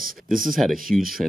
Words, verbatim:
This has had a huge transformation.